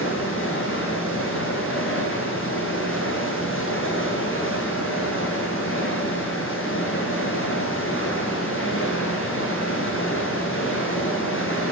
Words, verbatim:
(no speech)